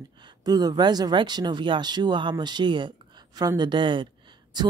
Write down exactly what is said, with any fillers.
through the resurrection of Yahshua HaMashiach from the dead, to